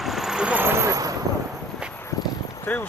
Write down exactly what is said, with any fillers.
Три